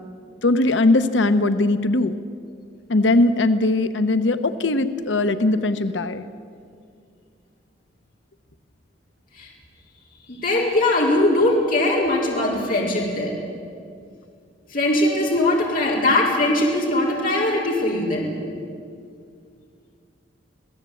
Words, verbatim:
don't really understand what they need to do, and then and they and then they're okay with uh, letting the friendship die. Then, yeah, you don't care much about the friendship then. Friendship is not a pri- that friendship is not a priority for you then.